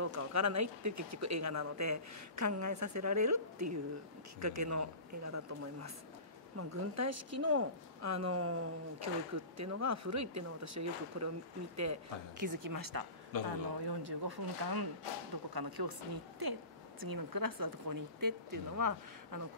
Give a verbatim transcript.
どうかわからないっていう結局映画なので、考えさせられるっていうきっかけの映画だと思います。まあ、軍隊式の、あのー、教育っていうのが古いっていうのを私はよくこれを見て気づきました。はいはい、あのよんじゅうごふんかんどこかの教室に行って次のクラスはどこに行ってっていうのは、あの